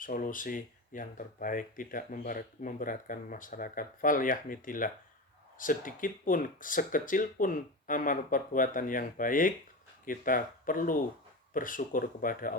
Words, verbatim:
solusi yang terbaik, tidak memberatkan masyarakat. Fal yahmidillah, sedikit pun, sekecil pun amal perbuatan yang baik, kita perlu bersyukur kepada